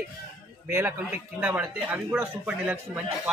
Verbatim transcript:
వేల కంటే కింద పడితే అవి కూడా సూపర్ డీలక్స్ మంచి